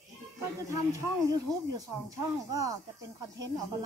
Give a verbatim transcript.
ก็จะทำช่อง ยูทูบ อยู่สองช่องก็จะเป็นคอนเทนต์ออกมา